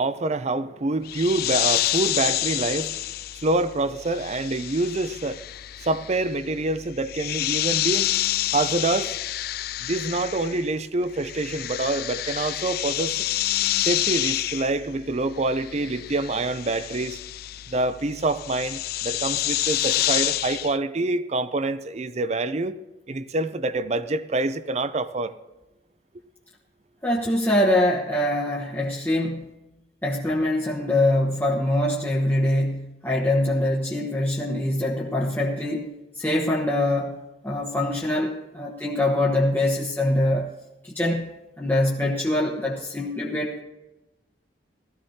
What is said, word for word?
offer have poor, pure ba- uh, poor battery life, slower processor, and uses uh, subpar materials that can even be hazardous. This not only leads to frustration but, al- but can also possess safety risk like with low quality lithium ion batteries. The peace of mind that comes with the certified high quality components is a value in itself that a budget price cannot offer. Uh, choose are uh, uh, extreme experiments and uh, for most everyday items and the cheap version is that perfectly safe and uh, uh, functional. Uh, think about that basis and uh, kitchen and uh, spiritual that simplified